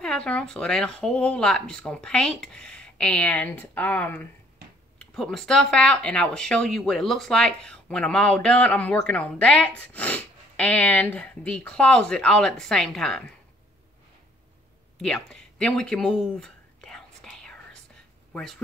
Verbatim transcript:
bathroom, so it ain't a whole, whole lot. I'm just gonna paint and um, put my stuff out, and I will show you what it looks like when I'm all done. I'm working on that and the closet all at the same time. Yeah, then we can move downstairs where it's